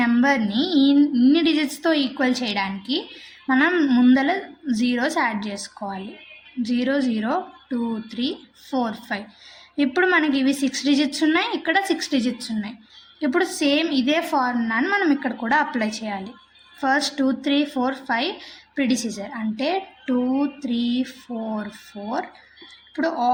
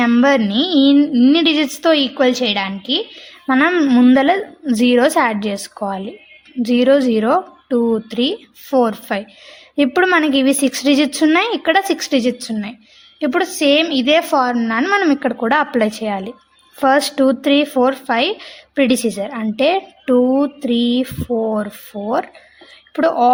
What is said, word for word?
నెంబర్ని ఇన్ని డిజిట్స్తో ఈక్వల్ చేయడానికి మనం ముందల జీరోస్ యాడ్ చేసుకోవాలి. Zero zero two three four five. ఇప్పుడు మనకి ఇవి సిక్స్ డిజిట్స్ ఉన్నాయి, ఇక్కడ సిక్స్ డిజిట్స్ ఉన్నాయి. ఇప్పుడు సేమ్ ఇదే ఫార్ములాని మనం ఇక్కడ కూడా అప్లై చేయాలి. First two three four five predecessor అంటే టూ త్రీ ఫోర్ ఫోర్. ఇప్పుడు